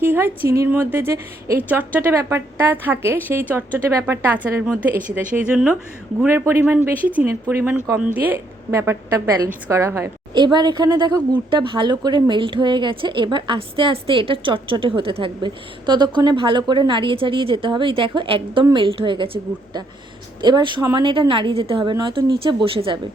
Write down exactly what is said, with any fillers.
কী হয়, চিনির মধ্যে যে এই চটচটে ব্যাপারটা থাকে সেই চটচটে ব্যাপারটা আচারের মধ্যে এসে যায়, সেই জন্য গুড়ের পরিমাণ বেশি, চিনির পরিমাণ কম দিয়ে ব্যাপারটা ব্যালেন্স করা হয়। এবার এখানে দেখো গুড়টা ভালো করে মেল্ট হয়ে গেছে, এবার আস্তে আস্তে এটা চটচটে হতে থাকবে, ততক্ষণে ভালো করে নাড়িয়ে চাড়িয়ে যেতে হবে। এই দেখো একদম মেল্ট হয়ে গেছে গুড়টা, এবার সমানে এটা নাড়িয়ে যেতে হবে, নয়তো নিচে বসে যাবে।